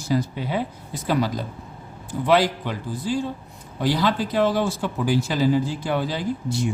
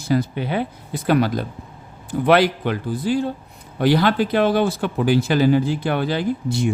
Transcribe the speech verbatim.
पे है, इसका मतलब y इक्वल टू ज़ीरो, और यहाँ पे क्या होगा, उसका पोटेंशियल एनर्जी क्या हो जाएगी, जीरो।